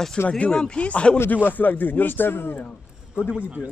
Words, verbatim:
I feel like do doing. I want to do what I feel like doing. You understand with me now? Go do what you're doing.